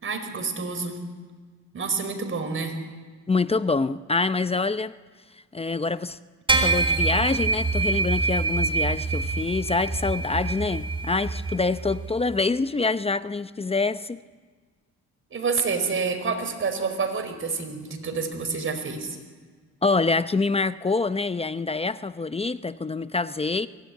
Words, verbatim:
Ai, que gostoso. Nossa, é muito bom, né? Muito bom. Ai, mas olha, é, agora você falou de viagem, né? Tô relembrando aqui algumas viagens que eu fiz. Ai, que saudade, né? Ai, se pudesse to- toda vez a gente viajar quando a gente quisesse. E você, você, qual que é a sua favorita, assim, de todas que você já fez? Olha, a que me marcou, né, e ainda é a favorita, é quando eu me casei.